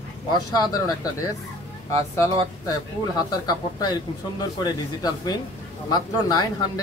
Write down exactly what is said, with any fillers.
অসাধারণ একটা ড্রেস। আর সালোয়ারটা ফুল হাতার কাপড়টা এরকম সুন্দর করে ডিজিটাল প্রিন্ট, মাত্র নাইন হান্ড্রেড